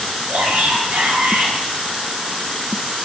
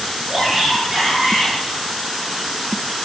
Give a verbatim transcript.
(no speech)